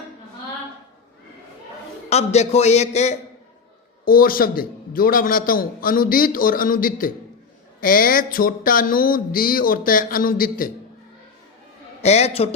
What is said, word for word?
अब देखो एक और शब्द जोड़ा बनाता हूं, अनुदित और अनुदित। ए छोटा नु दी और ते अनुदित। ए छोटा